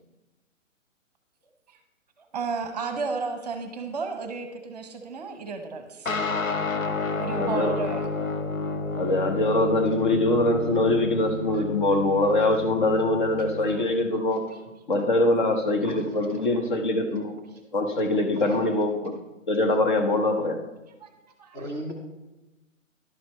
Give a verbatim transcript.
ആദ്യ ഓവർ അവസാനിക്കുമ്പോൾ ഒരു വിക്കറ്റ് നഷ്ടത്തിന് ഇരുപത് റൺസ്. ഒരു ബോളർ അതെ ആദ്യ ഓവർ അവസാനിക്കുമ്പോൾ ഇരുപത് റൺസിന് ഒരു വിക്കറ്റ് നഷ്ടം ബോളറെ ആവശ്യമുണ്ട്. അതിന് മുന്നേ തന്നെ സ്ട്രൈക്കിലേക്ക് എത്തുന്നു. മറ്റവരെ പോലെ സ്ട്രൈക്കിലേക്ക് എത്തുന്നു. വില്യം സ്ട്രൈക്കിലേക്ക് എത്തുന്നു. നോൺ സ്ട്രൈക്കിലേക്ക് കൺമണി പോകും. പറയാം ബോളർ പറയാം.